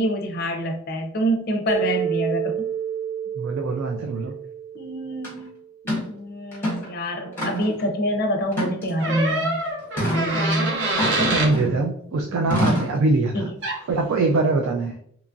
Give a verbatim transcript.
ये मुझे हार्ड लगता है, तुम सिंपल रहने दिया करो। बोलो बोलो आंसर बोलो। हम्म, हम्म, यार अभी सच में ना बताऊं, मुझे तो याद नहीं आ रहा। उसका नाम आपने अभी लिया था, बट आपको एक बार में बताना है।